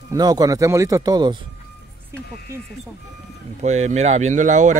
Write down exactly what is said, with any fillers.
No, cuando estemos listos todos. cinco quince son. Pues mira, viendo la hora.